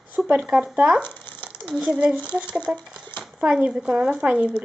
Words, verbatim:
super karta. Mi się wydaje, że troszkę tak fajnie wykonana, fajnie wygląda.